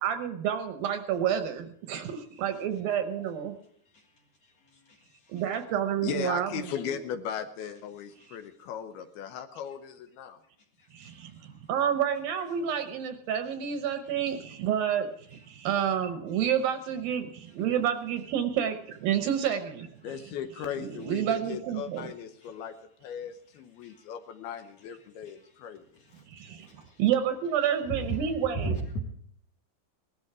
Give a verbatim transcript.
I just don't like the weather. Like it's that minimal. That's the only reason Yeah, why I keep I'm forgetting about that. Always pretty cold up there. How cold is it now? Um, right now we like in the seventies, I think, but um, we're about to get we're about to get ten check in two seconds. That shit crazy. We We've about been to get getting ten up check. nineties for like the past two weeks. Upper nineties every day. It's crazy. Yeah, but you know, there's been heat waves.